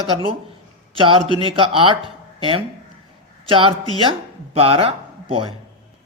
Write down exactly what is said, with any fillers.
कर लो, चार दुनिया का आठ एम, चार तिया बारह बॉय।